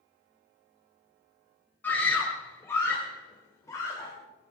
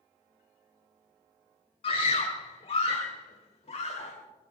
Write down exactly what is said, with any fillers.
(no speech)